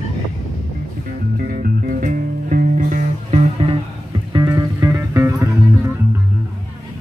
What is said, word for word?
(no speech)